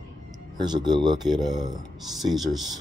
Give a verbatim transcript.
Here's a good look at uh, Caesar's